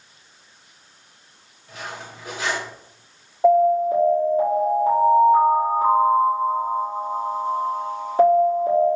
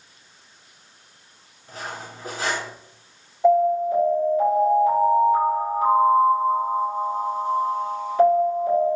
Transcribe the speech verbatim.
(no speech)